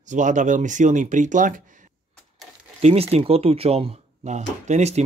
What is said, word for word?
zvláda veľmi silný prítlak. Tým istým kotúčom na ten istý